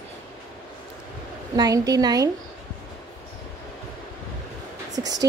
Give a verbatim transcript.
ninety-nine, sixty